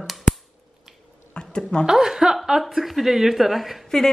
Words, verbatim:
Attık mı? Attık file yırtarak. File